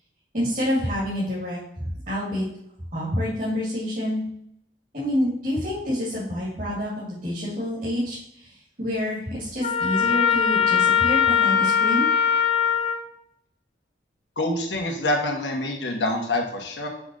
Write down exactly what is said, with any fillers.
instead of having a direct, albeit awkward conversation. I mean, do you think this is a byproduct of the digital age where it's just easier to disappear behind a screen? Ghosting is definitely a major downside for sure.